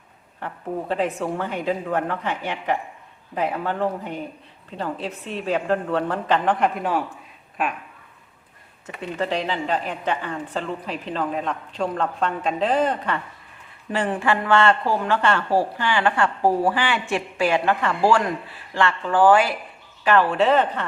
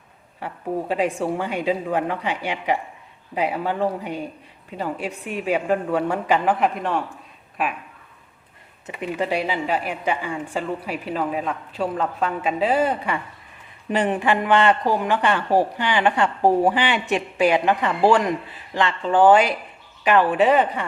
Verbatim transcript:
ค่ะปูก็ได้ส่งมาให้ด่วนๆเนาะค่ะแอดก็ได้เอามาลงให้พี่น้อง เอฟ ซี แบบด่วนๆเหมือนกันเนาะค่ะพี่น้องค่ะจะเป็นตัวใดนั่นเดี๋ยวแอดจะอ่านสรุปให้พี่น้องได้รับชมรับฟังกันเด้อค่ะหนึ่งธันวาคมเนาะค่ะหกห้าเนาะค่ะปูห้าเจ็ดแปดเนาะค่ะบนหลักร้อยเก่าเด้อค่ะ